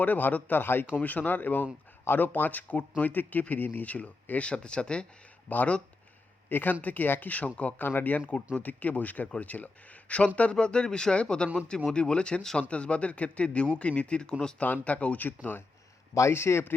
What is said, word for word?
পরে ভারত তার high commissioner এবং আরও পাঁচ কূটনৈতিককে ফিরিয়ে নিয়েছিল। এর সাথে সাথে ভারত এখান থেকে একই সংখ্যক কানাডিয়ান কূটনৈতিককে বহিষ্কার করেছিল। সন্ত্রাসবাদের বিষয়ে প্রধানমন্ত্রী মোদী বলেছেন, সন্ত্রাসবাদের ক্ষেত্রে দ্বিমুখী নীতির কোনো স্থান থাকা উচিত নয়। বাইশে এপ্রিল